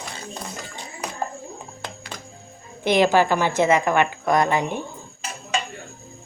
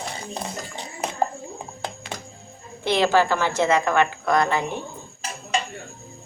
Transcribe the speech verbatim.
తీగ పక్కం వచ్చేదాకా పట్టుకోవాలండి.